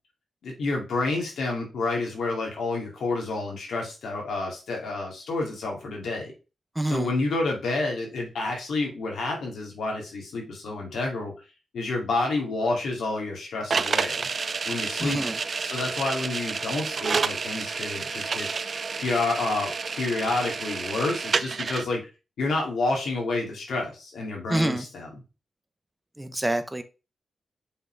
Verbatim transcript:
th- your brainstem, right, is where like all your cortisol and stress that uh, st- uh, stores itself for the day. So Mhm. when you go to bed, it, it actually what happens is why they say sleep is so integral is your body washes all your stress away when you're sleeping. Mhm. So that's why when you don't sleep, like things could just get peri- uh, periodically worse. It's just because like you're not washing away the stress in your Mhm. brainstem. Exactly.